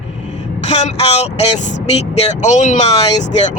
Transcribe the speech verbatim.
come out and speak their own minds, their